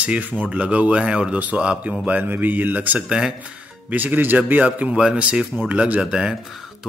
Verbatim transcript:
Safe mode लगा हुआ है और दोस्तों आपके मोबाइल में भी ये लग सकता है। बेसिकली जब भी आपके मोबाइल में सेफ मोड लग जाता है तो